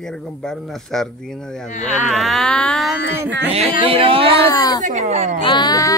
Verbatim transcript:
Quiero comprar una sardina de abuela. ¡Ah, mentira! ¡Mentiroso!